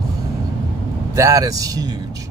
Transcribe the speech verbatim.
That is huge.